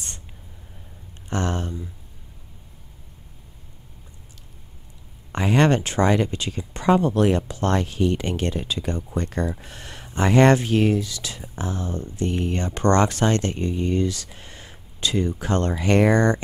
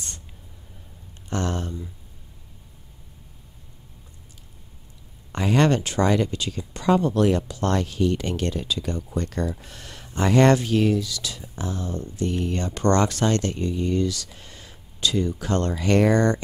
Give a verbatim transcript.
that um, I haven't tried it, but you could probably apply heat and get it to go quicker. I have used uh, the uh, peroxide that you use to color hair